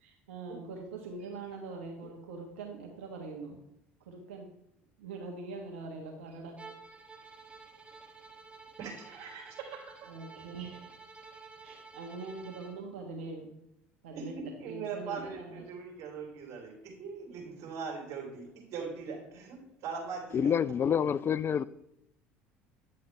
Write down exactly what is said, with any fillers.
ആ, കുറുപ്പ് സിംഗിളാണെന്ന് പറയുമ്പോൾ കുറുക്കൻ എത്ര പറയുന്നു? കുറുക്കൻ ഇവിടെ നീ അങ്ങനെ പറയല്ലോ, കരട. ഓക്കെ, അങ്ങനെയാണെങ്കിൽ ഒന്നും പതിനേഴ് പതിനെട്ട് ഇങ്ങനെ പതിനെട്ട് പിടിക്കാൻ നോക്കിയതാണ്. ലിങ്സ് മാറി ചവിട്ടി ചവിട്ടില്ല തളം മാറ്റി. ഇല്ല, ഇന്നലെ അവർക്ക് തന്നെയായിരുന്നു.